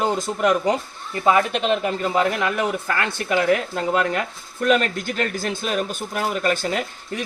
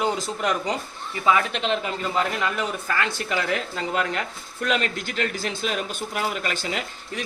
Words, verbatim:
ஒரு சூப்பராக இருக்கும். இப்போ அடுத்த கலர் காமிக்கிறோம் பாருங்கள். நல்ல ஒரு ஃபேன்சி கலரு நாங்கள் பாருங்கள். ஃபுல்லாமே டிஜிட்டல் டிசைன்ஸில் ரொம்ப சூப்பரான ஒரு கலெக்ஷனு. இது